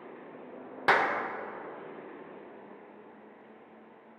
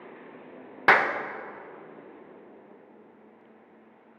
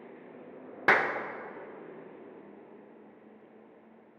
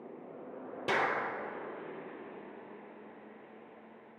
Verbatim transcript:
(no speech)